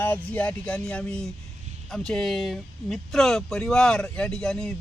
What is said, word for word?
आज या ठिकाणी आम्ही आमचे मित्र परिवार या ठिकाणी